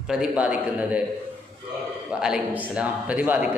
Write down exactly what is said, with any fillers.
പ്രതിപാദിക്കുന്നത്. അലൈക്കും സലാം പ്രതിപാദിക്കുന്നത്